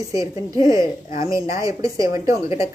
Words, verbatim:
செய்யறதுன்னு ஐ மீன் நான் எப்படி செய்வேன்ட்டு உங்ககிட்ட